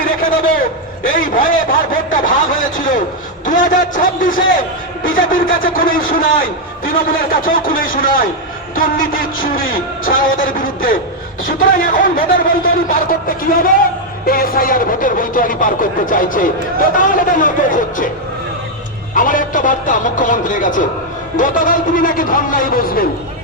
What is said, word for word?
রেখে দেবো এই ভয়ে ভোটটা ভাগ হয়েছিল। দু হাজার ছাব্বিশে বিজেপির কাছে কোনো ইস্যু নাই, তৃণমূলের কাছেও কোনো ইস্যু নাই, দুর্নীতি চুরি ছাড়া ওদের বিরুদ্ধে। সুতরাং এখন ভোটের বৈতরণী পার করতে কি হবে, এসআইআর ভোটের বৈতরণী পার করতে চাইছে, টোটাল এটা নাটক হচ্ছে। আমার একটা বার্তা মুখ্যমন্ত্রীর কাছে, গতকাল তিনি নাকি ধর্নায় বসবেন,